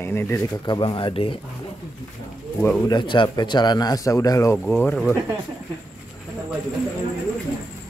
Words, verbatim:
Ini dari kakak Bang Ade. Gua udah capek, celana asa udah logor.